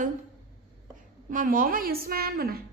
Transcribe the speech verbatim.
mà mổ mà vừa sman mà nè